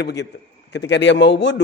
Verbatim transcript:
begitu. Ketika dia mau wudu,